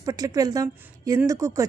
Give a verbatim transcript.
హాస్పిటల్కి వెళ్దాం, ఎందుకు